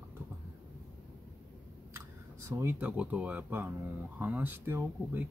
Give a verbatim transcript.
とかね、そういったことはやっぱあの話しておくべき